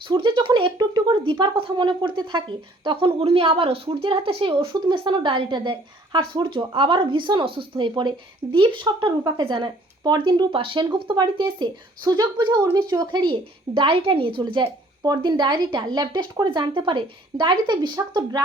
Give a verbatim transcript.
সূর্যের যখন একটু একটু করে দীপার কথা মনে পড়তে থাকে তখন উর্মি আবারও সূর্যের হাতে সেই ওষুধ মেশানো ডায়েরিটা দেয় আর সূর্য আবারও ভীষণ অসুস্থ হয়ে পড়ে। দীপ সবটা রূপাকে জানায়। পরদিন রূপা সেনগুপ্ত বাড়িতে এসে সুযোগ বুঝে উর্মির চোখ এড়িয়ে ডায়েরিটা নিয়ে চলে যায়। পরদিন ডায়েরিটা ল্যাব টেস্ট করে জানতে পারে ডায়েরিতে বিষাক্ত ড্রাগ